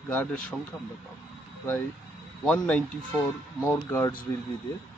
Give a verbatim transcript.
গার্ডের সংখ্যা আমরা পাবো প্রায় one ninety-four more guards will be there.